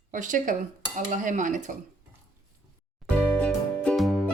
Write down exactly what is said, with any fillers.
Hoşça kalın. Allah'a emanet olun.